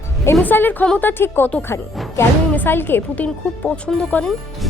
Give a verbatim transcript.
এই মিসাইলের ক্ষমতা ঠিক কতখানি? কেন এই মিসাইলকে পুতিন খুব পছন্দ করেন?